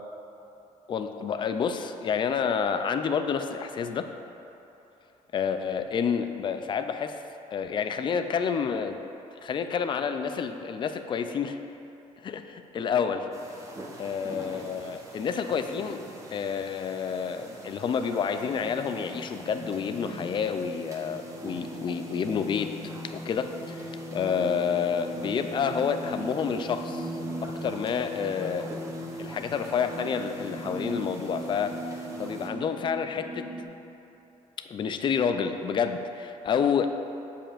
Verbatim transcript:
وال- بص يعني انا عندي برضو نفس الاحساس ده. آه، ان ب- ساعات بحس، آه، يعني خلينا نتكلم آه، خلينا نتكلم على الناس ال- الناس الكويسين الاول. آه، الناس الكويسين، آه، اللي هم بيبقوا عايزين عيالهم يعيشوا بجد ويبنوا حياة وي- وي- وي- ويبنوا بيت وكده. آه، بيبقى هو همهم الشخص اكتر ما آه، الحاجات الرفيعة التانية اللي حوالين الموضوع. ف- فبيبقى عندهم فعلا حتة بنشتري راجل بجد، او